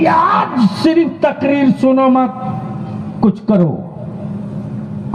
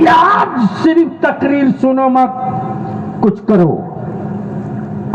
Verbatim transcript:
आज सिर्फ तकरीर सुनो मत, कुछ करो।